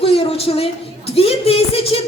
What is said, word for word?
Виручили дві тисячі